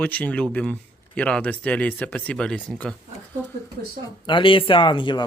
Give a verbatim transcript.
Очень любим. И радости, Олеся. Спасибо, Олесенька. А кто подписал? Олеся Ангела.